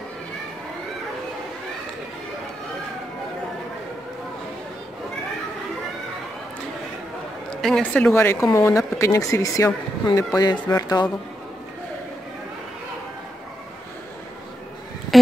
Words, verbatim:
En este lugar hay como una pequeña exhibición donde puedes ver todo.